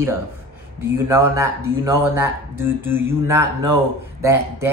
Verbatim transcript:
of? Do you know not? Do you know not? Do do you not know that that